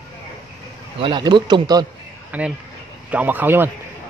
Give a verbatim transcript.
gọi là cái bước trung tên. Anh em chọn mật khẩu cho mình.